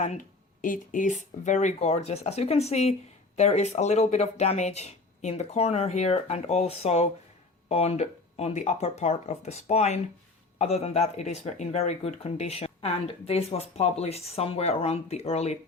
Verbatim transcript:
and it is very gorgeous. As you can see, there is a little bit of damage in the corner here and also on the, on the upper part of the spine. Other than that, it is in very good condition. And this was published somewhere around the early